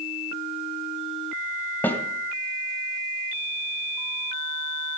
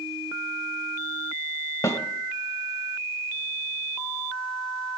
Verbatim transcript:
(no speech)